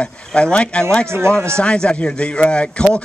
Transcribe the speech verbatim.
I like I like a lot of the signs out here. The uh, coal